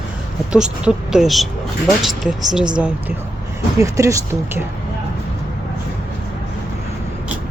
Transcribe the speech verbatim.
А то ж тут теж, бачите, зрізають їх. Їх три штуки.